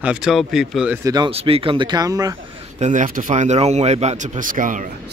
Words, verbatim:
I've told people if they don't speak on the camera, then they have to find their own way back to Pescara.